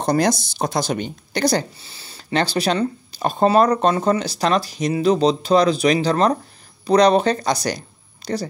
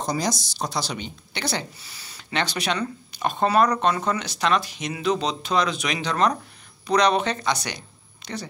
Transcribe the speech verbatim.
অসমীয়া কথাছবি ঠিক আছে নেক্সট কোৱেশ্চন অসমৰ কোনখন স্থানত হিন্দু বৌদ্ধ আৰু জৈন ধৰ্মৰ পুৰাৱশেষ আছে ঠিক আছে